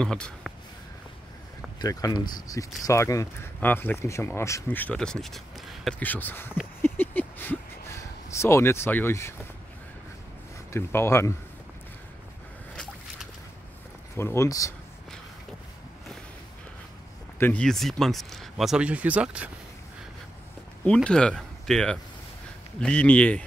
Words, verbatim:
hat, der kann sich sagen, ach, leck mich am Arsch, mich stört das nicht. Erdgeschoss. So, und jetzt zeige ich euch den Bauherrn von uns. Denn hier sieht man es. Was habe ich euch gesagt? Unter der Linie